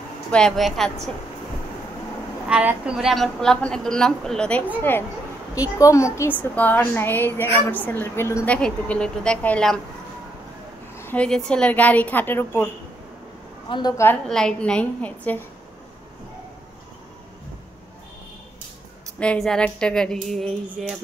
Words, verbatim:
বয়া বয়া খাচ্ছে। আর একটু পরে আমার পোলাপনে দুর্নাম করলো, দেখছেন কি কম কিছু কর না। এই জায়গায় আমার ছেলের বেলুন দেখাইতে গেল, একটু দেখাইলাম। ওই যে ছেলের গাড়ি খাটের উপর, অন্ধকার, লাইট নাই। হয়েছে এই যে আর একটা গাড়ি, এই যে